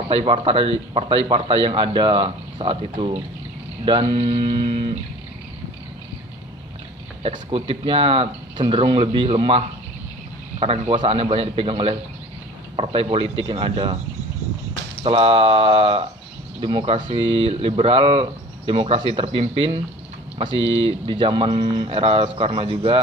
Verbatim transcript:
partai-partai partai-partai yang ada saat itu, dan eksekutifnya cenderung lebih lemah karena kekuasaannya banyak dipegang oleh partai politik yang ada. Setelah demokrasi liberal, demokrasi terpimpin masih di zaman era Soekarno juga,